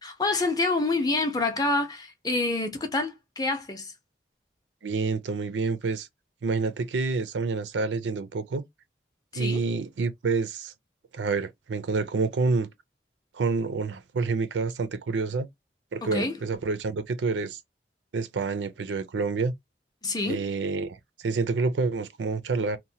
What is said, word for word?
Hola Santiago, muy bien por acá. Eh, ¿tú qué tal? ¿Qué haces? Bien, todo muy bien. Pues imagínate que esta mañana estaba leyendo un poco Sí. y, y pues, a ver, me encontré como con, con una polémica bastante curiosa, porque Ok. bueno, pues aprovechando que tú eres de España y pues yo de Colombia, Sí. eh, sí siento que lo podemos como charlar.